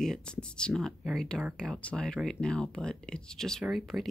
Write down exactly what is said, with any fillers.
It's, it's not very dark outside right now, but it's just very pretty.